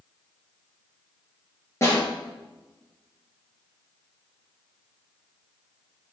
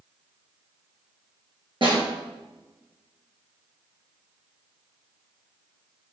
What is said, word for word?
(no speech)